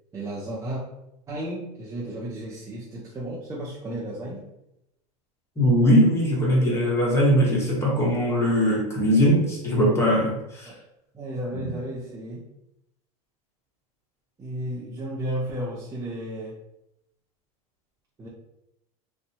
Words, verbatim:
Les lasagnes, j'ai déjà vu déjà ici, c'était très bon. Je sais pas si tu connais les lasagnes. Oui, oui, je connais bien la lasagne, mais je ne sais pas comment on le cuisine. Je ne peux pas. Et j'avais, j'avais essayé. Et j'aime bien faire aussi les,